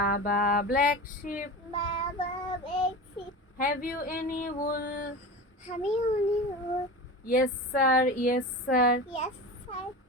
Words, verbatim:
Baba black sheep. Baba black sheep. Have you any wool? Have you any wool? Yes sir, yes sir. Yes sir.